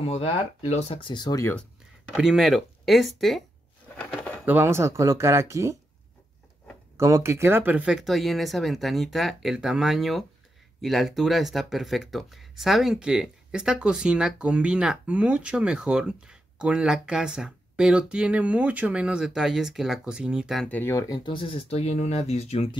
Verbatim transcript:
acomodar los accesorios. Primero, este lo vamos a colocar aquí. Como que queda perfecto ahí en esa ventanita. El tamaño y la altura está perfecto. Saben que esta cocina combina mucho mejor con la casa, pero tiene mucho menos detalles que la cocinita anterior. Entonces estoy en una disyuntiva.